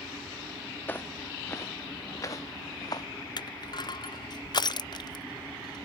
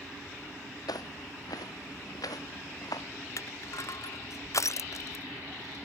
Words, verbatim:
(no speech)